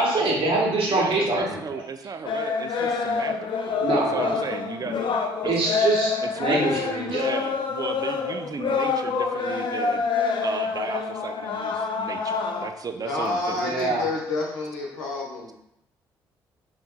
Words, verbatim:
I said they have a good strong case It's argument. her it's not heredit it's just semantic. That's all I'm No, saying. You gotta it's it's just it's nature. language. Yeah. Well, they're using nature differently than uh, Diophysite would use nature. That's the that's the only Nah, thing. I think Yeah. there's definitely a problem.